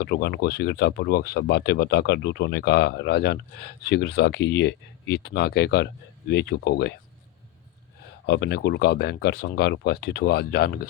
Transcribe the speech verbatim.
शत्रुघ्न को शीघ्रतापूर्वक सब बातें बताकर दूतों ने कहा, राजन शीघ्रता कीजिए। इतना कहकर वे चुप हो गए। अपने कुल का भयंकर संहार उपस्थित हुआ जान